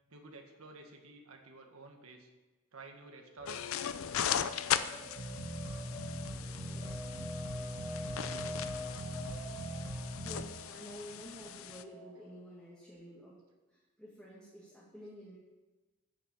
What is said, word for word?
You could explore a city at your own pace, try new restaurants, and watch others enjoy local food. Yes, and I don't have to worry about anyone else's schedule or preference. It's appealing in